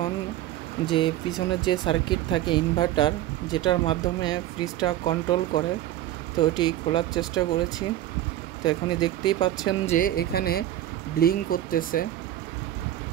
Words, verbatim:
যে পিছনের যে সার্কিট থাকে ইনভার্টার, যেটার মাধ্যমে ফ্রিজটা কন্ট্রোল করে, তো এটি খোলার চেষ্টা করেছি। তো এখানে দেখতেই পাচ্ছেন যে এখানে ব্লিং করতেছে,